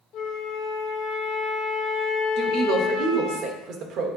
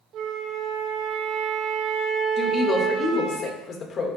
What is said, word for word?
Do evil for evil's sake was the program.